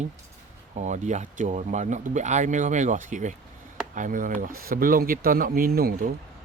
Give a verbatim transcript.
Oh dia acur. Nak tubik air merah-merah sikit weh. Air merah-merah. Sebelum kita nak minum tu,